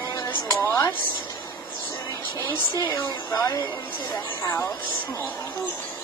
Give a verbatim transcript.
It was lost, so we chased it and we brought it into the house. Aww.